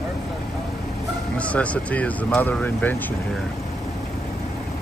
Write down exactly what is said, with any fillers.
Necessity is the mother of invention here.